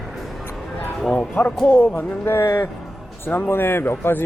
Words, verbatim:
어, 파르코 봤는데 지난번에 몇 가지